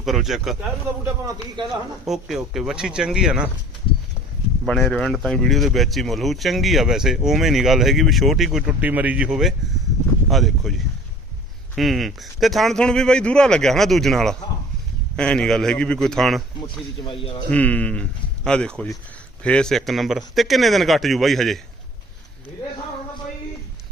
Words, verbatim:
ਕਰੋ check. Okay okay ਵੱਛੀ ਚੰਗੀ ਆ ਨਾ, ਬਣੇ ਰਹੋ ਐਂਡ ਤਾਈਂ ਵੀਡੀਓ ਦੇ ਵਿੱਚ ਹੀ ਮੁੱਲ ਹੋਊ। ਚੰਗੀ ਆ ਵੈਸੇ, ਉਵੇਂ ਨਹੀਂ ਗੱਲ ਹੈਗੀ ਵੀ ਛੋਟੀ ਕੋਈ ਟੁੱਟੀ ਮਰੀ ਜੀ ਹੋਵੇ। ਆ ਦੇਖੋ ਜੀ। ਹੂੰ ਤੇ ਥਣ ਥੁਣ ਵੀ ਬਾਈ ਦੂਰਾ ਲੱਗਿਆ ਨਾ ਦੂਜੇ ਨਾਲ, ਐ ਨਹੀਂ ਗੱਲ ਹੈਗੀ ਵੀ ਕੋਈ ਥਣ। ਹੂੰ ਆ ਦੇਖੋ ਜੀ ਫੇਸ ਇੱਕ ਨੰਬਰ। ਤੇ ਕਿੰਨੇ ਦਿਨ ਕੱਟ ਜੂ ਬਾਈ ਹਜੇ?